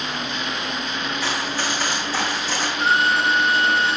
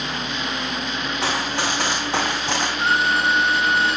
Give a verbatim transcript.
(no speech)